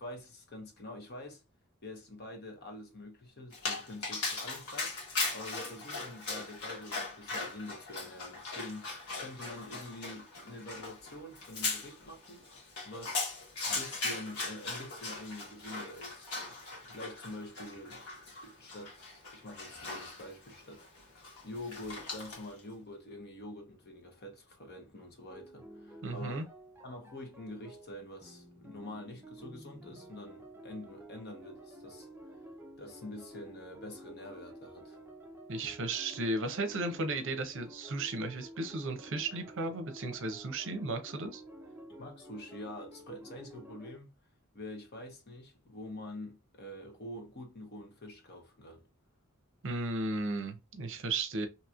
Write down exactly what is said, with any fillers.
weiß es ganz genau. Ich weiß, wir essen beide alles Mögliche. Das könnte jetzt alles sein. Aber wir versuchen beide, beide ein bisschen gesünder zu ernähren. Deswegen könnte man irgendwie eine Variation von dem Gericht machen, was ein bisschen, äh, ein bisschen irgendwie gesünder ist. Vielleicht zum Beispiel statt, ich meine jetzt das Beispiel, statt Joghurt, ganz normal Joghurt, irgendwie Joghurt mit weniger Fett zu verwenden und so weiter. Mhm. Aber kann auch ruhig ein Gericht sein, was normal nicht so gesund ist und dann ändern wir das, dass das ein bisschen äh, bessere Nährwerte hat. Ich verstehe. Was hältst du denn von der Idee, dass ihr Sushi möchtest? Bist du so ein Fischliebhaber, beziehungsweise Sushi? Magst du das? Ich mag Sushi, ja. Das, das einzige Problem wäre, ich weiß nicht, wo man äh, roh, guten rohen Fisch kaufen kann. Hm, ich verstehe.